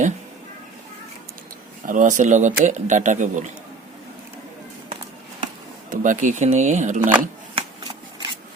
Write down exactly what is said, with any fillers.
আৰু আছে লগতে ডাটা কেবল তো বাকি খিনি আৰু নাই